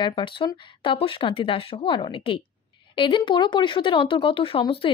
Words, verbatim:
Chairperson Tapas কান্তি দাস সহ আর অনেকেই। এদিন পৌর পরিষদের অন্তর্গত সমস্ত